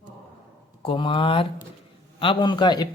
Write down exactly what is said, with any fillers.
कुमार। अब उनका